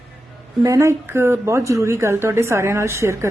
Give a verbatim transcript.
मैं ना एक बहुत जरूरी गल तुहाडे सारिਆਂ ਨਾਲ शेयर